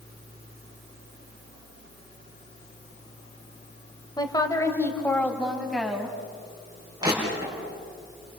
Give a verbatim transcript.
My father and me quarreled long ago.